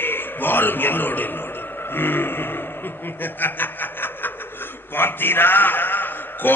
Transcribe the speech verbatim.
வாரும் என்னோடு. பார்த்தீரா